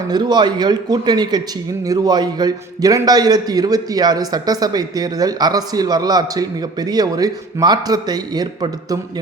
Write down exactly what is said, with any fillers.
நிர்வாகிகள், கூட்டணி கட்சியின் நிர்வாகிகள், இரண்டாயிரத்தி இருபத்தி ஆறு சட்டசபை தேர்தல் அரசியல் வரலாற்றில் மிகப்பெரிய ஒரு மாற்றத்தை ஏற்படுத்தும்